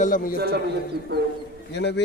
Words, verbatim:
நல்ல முயற்சி. எனவே